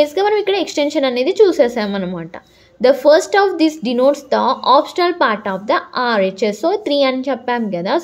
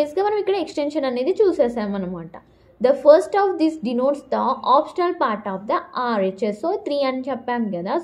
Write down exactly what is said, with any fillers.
బేస్గా మనం ఇక్కడ ఎక్స్టెన్షన్ అనేది చూసేసామన్నమాట. The first of this denotes the ఆబ్స్టల్ part of the RHS. So three అని చెప్పాం కదా.